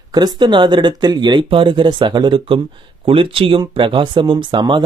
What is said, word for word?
கிறிஸ்துநாதரிடத்தில் இளைப்பாறுகிற சகலருக்கும் குளிர்ச்சியும் பிரகாசமும் சமாதான